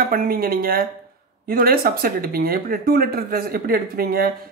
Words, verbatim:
பண்ணுவீங்க நீங்க இதோட சப்செட் எடுப்பீங்க எப்படி two லிட்டர் எப்படி எடுப்பீங்க